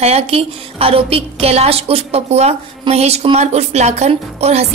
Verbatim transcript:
आया कि आरोपी कैलाश उर्फ पपुआ, महेश कुमार उर्फ लाखन और